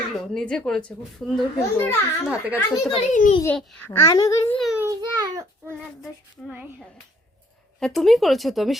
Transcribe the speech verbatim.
এগুলো নিজে করেছে, খুব সুন্দর কিন্তু হাতে কাজ করতে পারে নিজে। আমি করেছি নিজে আর ওনার দশ সময় হবে। হ্যাঁ তুমি করেছো তো, আমি